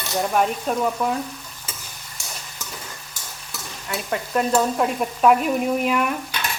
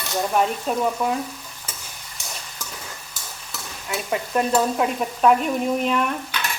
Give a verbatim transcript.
जरा बारीक करू आपण आणि पटकन जाऊन कढीपत्ता घेऊन येऊया.